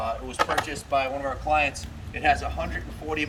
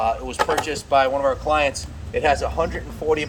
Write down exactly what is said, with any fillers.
Uh, it was purchased by one of our clients. It has one hundred forty